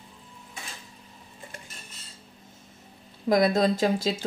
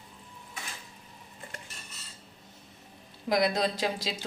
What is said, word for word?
बघा दोन चमचे